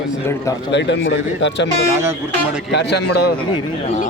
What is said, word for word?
light on ಮಾಡೋದು torch on ಮಾಡೋದು torch on ಮಾಡೋದು